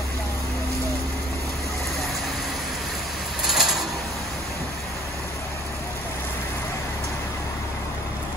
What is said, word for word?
(no speech)